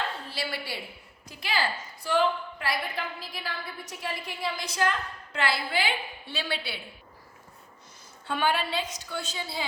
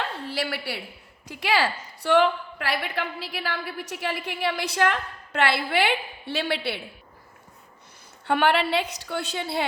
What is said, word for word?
Limited, ठीक है। So private company के नाम के पीछे क्या लिखेंगे हमेशा, प्राइवेट लिमिटेड। हमारा नेक्स्ट क्वेश्चन है